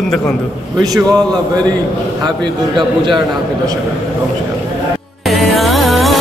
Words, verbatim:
ଦେଖନ୍ତୁ wish you all a very happy Durga Puja and happy Dashera। ନମସ୍କାର।